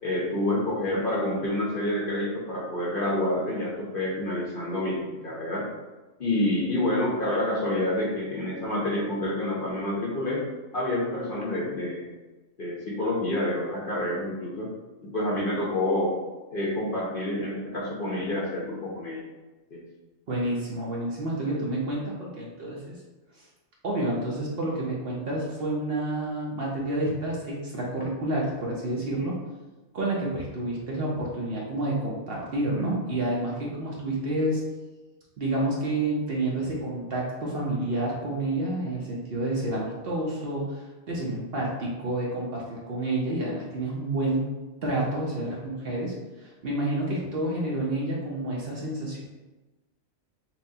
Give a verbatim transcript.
eh, tú escoger para cumplir una serie de créditos para poder graduarte. Ya esto fue finalizando mi, mi carrera. Y, y bueno, cabe la casualidad de que en esa materia en concreto en la cual me matriculé, habían personas de, de, de psicología, de otras carreras incluso, y pues a mí me tocó eh, compartir en este caso con ella, hacer grupo con ella. Buenísimo, buenísimo esto que tú me cuentas, porque entonces, obvio, entonces por lo que me cuentas fue una materia de estas extracurriculares, por así decirlo, con la que pues tuviste la oportunidad como de compartir, ¿no? Y además que como estuviste, digamos que teniendo ese contacto familiar con ella, en el sentido de ser amistoso, de ser empático, de compartir con ella, y además tienes un buen trato hacia las mujeres, me imagino que esto generó en ella como esa sensación